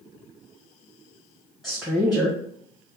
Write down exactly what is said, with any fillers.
Stranger.